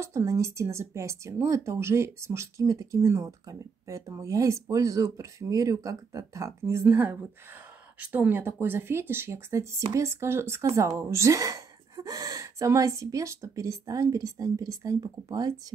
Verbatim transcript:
просто нанести на запястье, но это уже с мужскими такими нотками. Поэтому я использую парфюмерию как-то так. Не знаю, вот что у меня такой за фетиш. Я, кстати, себе скаж... сказала уже сама себе, что перестань, перестань, перестань покупать